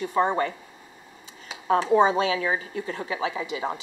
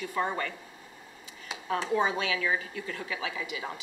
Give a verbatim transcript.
too far away. Um, or a lanyard, you could hook it like I did onto